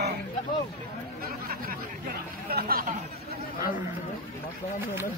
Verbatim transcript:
Mas